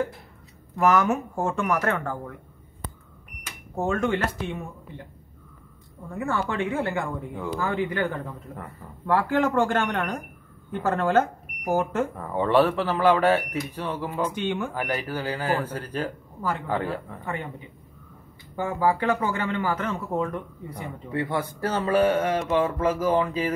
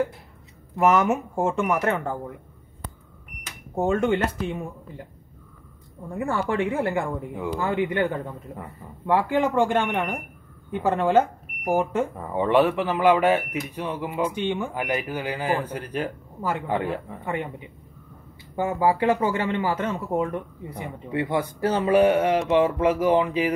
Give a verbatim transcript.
വാമും ഹോട്ടും മാത്രമേ ഉണ്ടാവുള്ളൂ. കോൾഡും ഇല്ല, സ്റ്റീമും ഇല്ല. ഒന്നെങ്കിൽ നാൽപ്പത് ഡിഗ്രി അല്ലെങ്കിൽ അറുപത് ഡിഗ്രി ആ ഒരു രീതിയിൽ അത് കിടക്കാൻ പറ്റില്ല. ബാക്കിയുള്ള പ്രോഗ്രാമിലാണ് ഈ പറഞ്ഞ പോലെ ഹോട്ട് ഉള്ളത്. ഇപ്പൊ നമ്മൾ അവിടെ തിരിച്ചു നോക്കുമ്പോൾ സ്റ്റീം ലൈറ്റ് തെളിയുന്നതിനനുസരിച്ച് അറിയാൻ പറ്റും. അപ്പൊ ബാക്കിയുള്ള പ്രോഗ്രാമിന് മാത്രമേ നമുക്ക് കോൾഡ് യൂസ് ചെയ്യാൻ പറ്റൂ. ഫസ്റ്റ് നമ്മള് പവർ പ്ലഗ് ഓൺ ചെയ്ത്